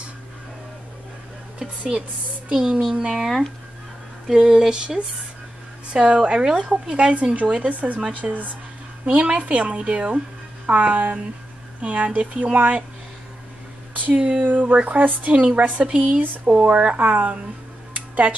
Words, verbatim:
You can see it's steaming there. Delicious. So I really hope you guys enjoy this as much as me and my family do. Um, and if you want to request any recipes or um, that